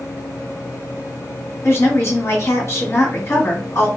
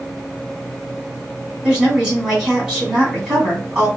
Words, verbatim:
There's no reason why cats should not recover all